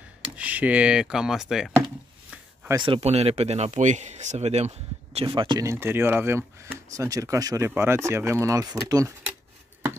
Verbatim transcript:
Și cam asta e. Hai să-l punem repede înapoi, să vedem ce face în interior. Avem, s-a încercat și o reparație, avem un alt furtun.